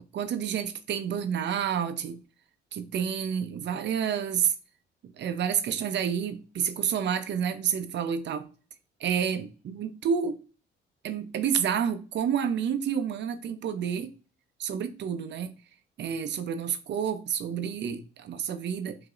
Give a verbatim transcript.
quanto de gente que tem burnout, que tem várias, é, várias questões aí psicossomáticas, né, que você falou e tal. É muito, é, é bizarro como a mente humana tem poder sobre tudo, né? É, sobre o nosso corpo, sobre a nossa vida.